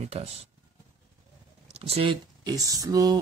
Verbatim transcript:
meters. He said a slow